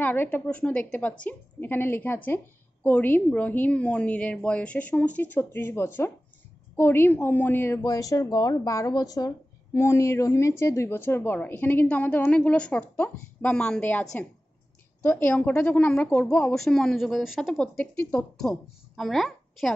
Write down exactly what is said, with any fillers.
আরও একটা প্রশ্ন দেখতে পাচ্ছি, এখানে লেখা আছে করিম, রহিম, মনিরের বয়সের সমষ্টি ছত্রিশ বছর। করিম ও মনিরের বয়সের গড় বারো বছর। মনির রহিমের চেয়ে দুই বছর বড়। এখানে কিন্তু আমাদের অনেকগুলো শর্ত বা মান দেয়া আছে। তো এই অঙ্কটা যখন আমরা করব অবশ্যই মনোযোগের সাথে প্রত্যেকটি তথ্য আমরা